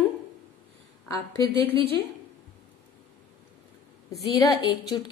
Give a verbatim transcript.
आप फिर देख लीजिए, जीरा एक चुटकी